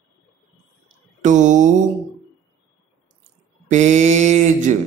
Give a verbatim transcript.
to page